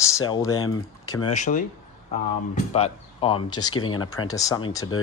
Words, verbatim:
sell them commercially, um, but I'm just giving an apprentice something to do.